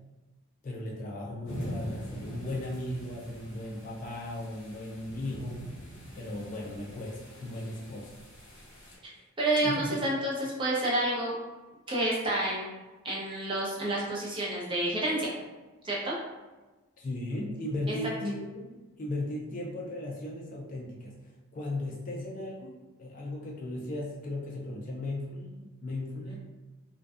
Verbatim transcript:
pero le trabajo mucho para ser un buen amigo, a ser un buen papá o un buen hijo, pero bueno, me cuesta, un buen esposo. Pero digamos, eso entonces puede ser algo que está en, en, los, en las posiciones de gerencia, ¿cierto? Sí, invertir, Exacto. invertir tiempo en relaciones auténticas. Cuando estés en algo, eh, algo que tú decías, creo que se pronuncia mindful, mindfulness,